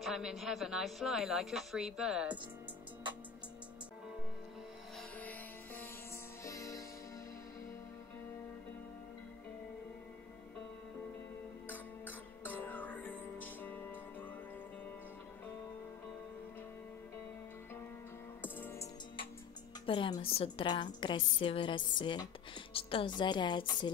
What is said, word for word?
I'm in heaven, I fly like a free bird. Прямо с утра красивый рассвет, что озаряет все